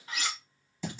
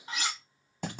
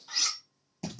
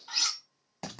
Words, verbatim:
(no speech)